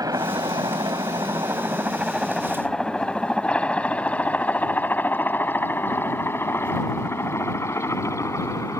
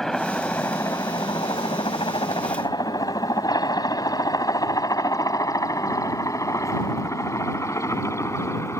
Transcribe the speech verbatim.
(no speech)